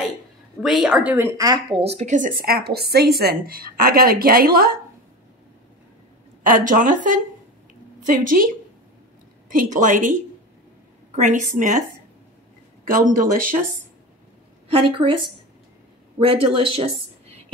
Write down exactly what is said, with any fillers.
we are doing apples because it's apple season. I got a Gala, a Jonathan, Fuji, Pink Lady, Granny Smith, Golden Delicious, Honeycrisp, Red Delicious,